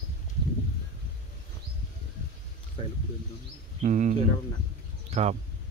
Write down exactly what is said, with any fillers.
ใส่ลูกปืนตรงนี้ช่วยรับน้ำหนักครับ